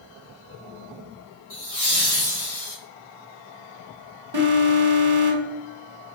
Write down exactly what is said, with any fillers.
(no speech)